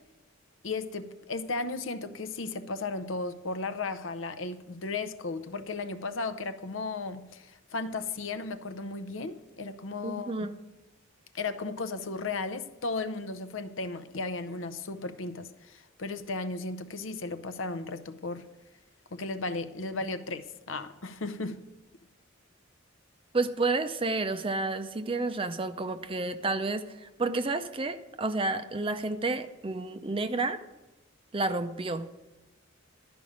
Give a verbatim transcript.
Y este, este año siento que sí se pasaron todos por la raja, la, el dress code, porque el año pasado que era como fantasía, no me acuerdo muy bien, era como, Ujú. era como cosas surreales, todo el mundo se fue en tema y habían unas súper pintas, pero este año siento que sí se lo pasaron resto por, como que les vale, les valió tres. Ah. Pues puede ser, o sea, sí tienes razón, como que tal vez, porque ¿sabes qué? O sea, la gente mm, negra la rompió.